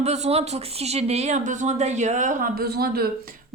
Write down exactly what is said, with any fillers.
Un besoin de s'oxygéner, un besoin d'ailleurs, un besoin de,